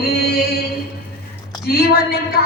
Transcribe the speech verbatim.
जीवन